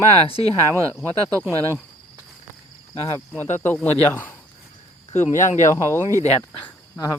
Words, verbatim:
มาซี่หาเมื่อหัวตาตกมือหนึ่งนะครับหัวตาตกมือเดียวคือมันย่างเดียวเขาไม่มีแดดนะครับ